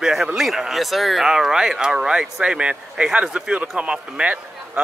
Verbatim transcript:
I have Alina. Huh? Yes, sir. All right, all right. Say, man, hey, how does it feel to come off the mat?